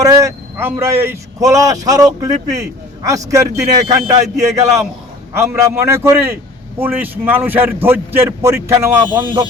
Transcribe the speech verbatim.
পরে আমরা এই খোলা স্মারকলিপি আজকের দিনে এখানটায় দিয়ে গেলাম। আমরা মনে করি পুলিশ মানুষের ধৈর্যের পরীক্ষা নেওয়া বন্ধ